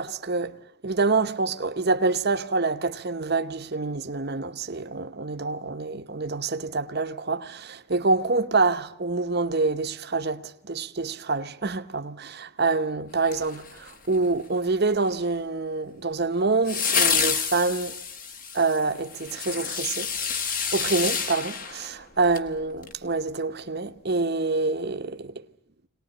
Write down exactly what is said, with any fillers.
Parce que, évidemment, je pense qu'ils appellent ça, je crois, la quatrième vague du féminisme maintenant. C'est, on, on, est dans, on, est, on est dans cette étape-là, je crois. Mais qu'on compare au mouvement des, des suffragettes, des, des suffrages, pardon, euh, par exemple, où on vivait dans, une, dans un monde où les femmes euh, étaient très oppressées, opprimées, pardon, euh, où elles étaient opprimées. Et,